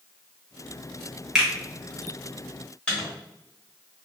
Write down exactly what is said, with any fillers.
(no speech)